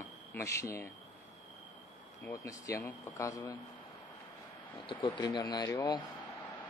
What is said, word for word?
мощнее. Вот на стену показываем. Вот такой примерно ореол.